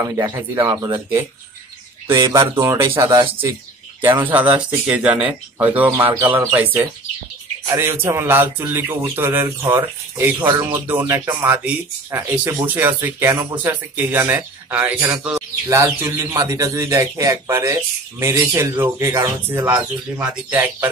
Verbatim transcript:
আমি দেখাইছিলাম আপনাদেরকে। তো এবার দুটোটাই সাদা আসছে, কেন সাদা আসছে কে জানে, হয়তো মার কালার পাইছে। আর এই হচ্ছে আমার লাল চুল্লি কবুতরের ঘর। এই ঘরের মধ্যে অন্য একটা মাদি এসে বসে আছে, কেন বসে আছে কে জানে। এখানে তো লাল চুল্লির মাদিটা যদি দেখে একবারে মেরে ফেলবে ওকে, কারণ হচ্ছে যে লাল চুল্লির মাদিটা একবার